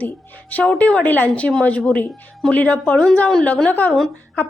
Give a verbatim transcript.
शकते. शेवटी वडिलांची मजबुरी. मुलीनं पळून जाऊन लग्न करून